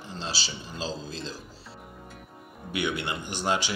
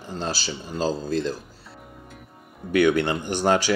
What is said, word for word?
našem novom videu. Bio bi nam značajan